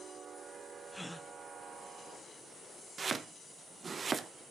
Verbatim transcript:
(no speech)